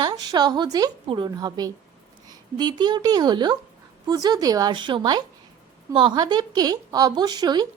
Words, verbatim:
সহজে পূরণ হবে। দ্বিতীয়টি হলো পুজো দেওয়ার সময় মহাদেবকে অবশ্যই